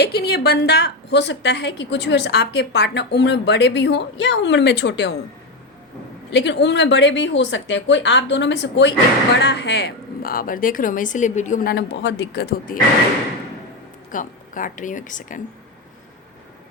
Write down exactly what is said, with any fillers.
लेकिन ये बंदा हो सकता है कि कुछ व्यूअर्स आपके पार्टनर उम्र में बड़े भी हों या उम्र में छोटे हों, लेकिन उम्र में बड़े भी हो सकते हैं। कोई आप दोनों में से कोई एक बड़ा है। बाबर देख रहे हो, मैं इसलिए वीडियो बनाने में बहुत दिक्कत होती है। कम काट रही हूँ, एक सेकंड।